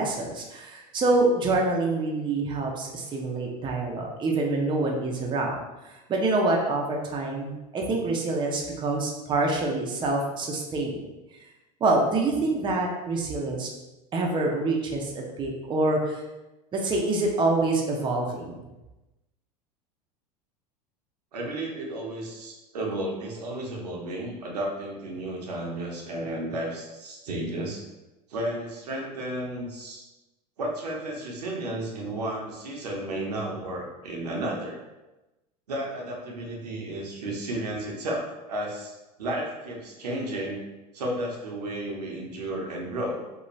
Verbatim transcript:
lessons. So journaling really helps stimulate dialogue, even when no one is around. But you know what? Over time, I think resilience becomes partially self-sustaining. Well, do you think that resilience ever reaches a peak, or let's say, is it always evolving? I believe it always evolve. It's always evolving, adapting to new challenges and life stages. When strengthens, what strengthens resilience in one season may not work in another. That adaptability is resilience itself. As life keeps changing, so does the way we endure and grow.